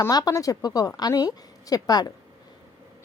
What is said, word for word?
క్షమాపణ చెప్పుకో అని చెప్పాడు.